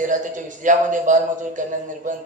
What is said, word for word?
तेरा ते चोवीस यामध्ये बालमजुरी करण्यास निर्बंध